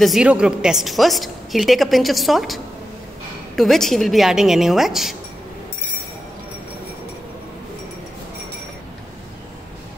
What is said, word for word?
the zero group test first. He'll take a pinch of salt, to which he will be adding NaOH.